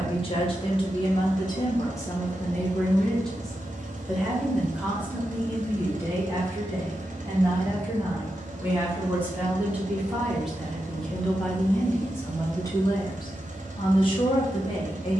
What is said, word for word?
We judged them to be among the timber of some of the neighboring ridges, but having them constantly in view day after day and night after night, we afterwards found them to be fires that had been kindled by the Indians among the two layers. On the shore of the bay,